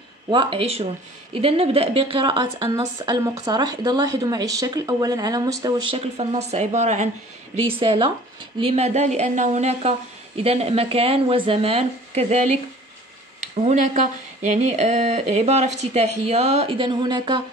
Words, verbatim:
وعشرون. إذا نبدأ بقراءة النص المقترح. إذا لاحظوا معي الشكل، أولا على مستوى الشكل فالنص عبارة عن رسالة. لماذا؟ لأن هناك إذا مكان وزمان، كذلك هناك يعني عبارة افتتاحية، إذا هناك